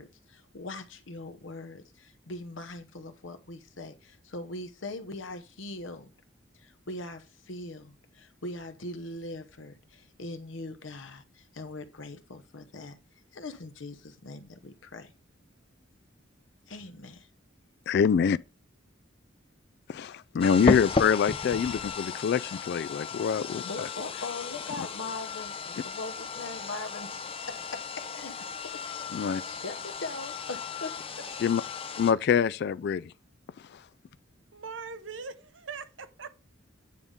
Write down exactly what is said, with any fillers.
Watch your words. Be mindful of what we say. So we say we are healed. We are filled. We are delivered in you, God. And we're grateful for that. And it's in Jesus' name that we pray. Amen. Amen. Man, when you hear a prayer like that, you're looking for the collection plate. Like, what? what, what? Oh, oh, look out, Marvin. You're supposed to say Marvin. Right. There you go. Get my, get my cash app ready.